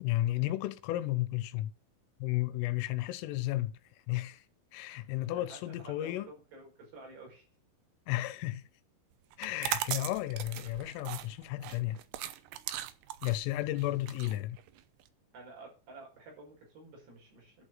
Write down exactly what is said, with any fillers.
يعني دي ممكن تتقارن بأم كلثوم، وم- يعني مش هنحس بالذنب يعني لأن طبقة الصوت حتى دي حتى ام قوية. كلثوم ك- ام كلثوم عالي قوي. هي اه يعني يا باشا أم كلثوم في حتة تانية، بس أديل برضو تقيلة يعني. انا انا بحب ام كلثوم، بس مش مش